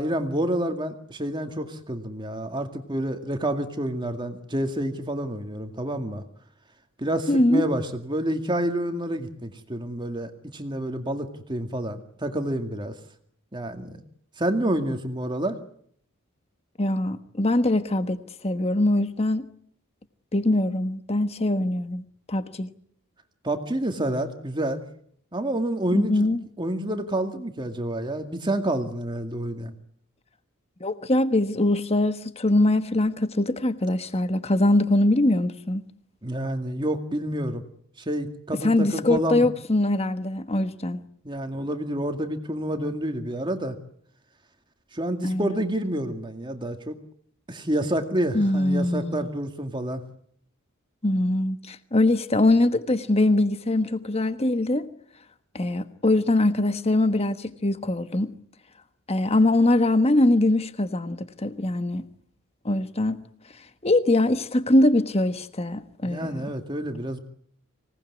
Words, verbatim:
İrem, bu aralar ben şeyden çok sıkıldım ya. Artık böyle rekabetçi oyunlardan C S iki falan oynuyorum, tamam mı? Biraz Hı hı. sıkmaya başladı. Böyle hikayeli oyunlara gitmek istiyorum. Böyle içinde böyle balık tutayım falan. Takılayım biraz. Yani sen ne oynuyorsun bu aralar? Ya ben de rekabetçi seviyorum. O yüzden bilmiyorum. Ben şey oynuyorum. P U B G. P U B G de sarar, güzel. Ama onun Hı oyuncu hı. oyuncuları kaldı mı ki acaba ya? Bir sen kaldın herhalde oyuna. Yok ya biz uluslararası turnuvaya falan katıldık arkadaşlarla. Kazandık, onu bilmiyor musun? Yani yok, bilmiyorum. Şey, E kadın sen takım Discord'da falan, yoksun herhalde o yüzden. yani olabilir. Orada bir turnuva döndüydü bir ara da. Şu an Discord'a Aynen. girmiyorum ben ya, daha çok. Yasaklı ya. Hani yasaklar Hmm. dursun falan. Hmm. Öyle işte oynadık da şimdi benim bilgisayarım çok güzel değildi. Ee, o yüzden arkadaşlarıma birazcık yük oldum. Ee, ama ona rağmen hani gümüş kazandık tabii yani. O yüzden iyiydi ya, iş takımda bitiyor işte. Ee, Yani evet, öyle biraz